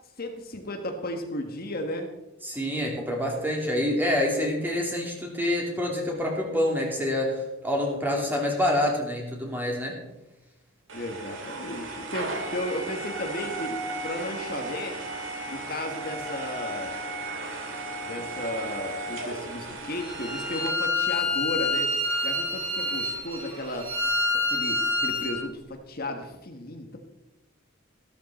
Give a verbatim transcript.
cento e cinquenta pães por dia, né? Sim, é, compra bastante. Aí, é, aí seria interessante tu ter, tu produzir teu próprio pão, né? Que seria, ao longo prazo, sai mais barato, né? E tudo mais, né? Exatamente. Eu, eu pensei também que para lanchonete, no caso dessa, dessa, desse misto quente, que eu disse que é uma fatiadora, né? Já viu tanto que é gostoso, aquela, aquele, aquele presunto fatiado fininho,